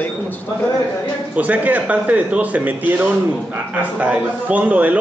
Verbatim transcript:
O sea que aparte de todo se metieron hasta el fondo del